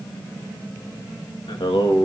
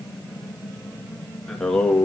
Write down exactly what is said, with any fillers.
Hello.